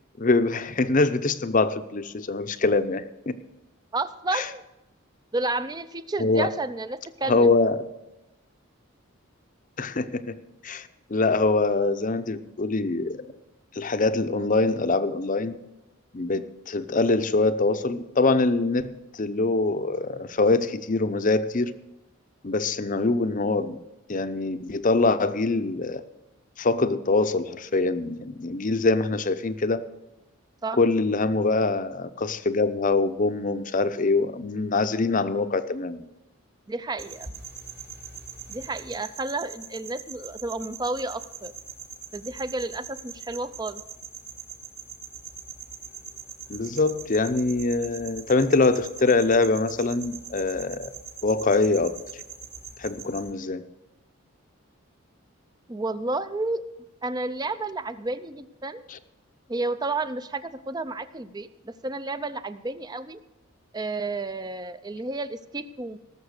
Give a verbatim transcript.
الناس بتشتم بعض في البلاي ستيشن، مفيش كلام يعني. اصلا دول عاملين الفيتشرز دي هو عشان الناس تتكلم. هو لا، هو زي ما انت بتقولي الحاجات الاونلاين، الالعاب الاونلاين بت- بتقلل شويه التواصل. طبعا النت له فوائد كتير ومزايا كتير، بس من عيوبه ان هو يعني بيطلع جيل فاقد التواصل حرفيا. يعني جيل زي ما احنا شايفين كده، صح. كل اللي همه بقى قصف جبهة وبوم ومش عارف ايه، منعزلين عن الواقع تماما. دي حقيقة دي حقيقة خلى ال- الناس م- تبقى منطوية أكتر، فدي حاجة للأسف مش حلوة خالص. بالظبط يعني. آه، طب انت لو هتخترع لعبة مثلا آه، واقعية اكتر، تحب تكون عاملة ازاي؟ والله أنا اللعبة اللي عجباني جدا هي، وطبعا مش حاجة تاخدها معاك البيت، بس أنا اللعبة اللي عجباني قوي آه اللي هي الاسكيب روم.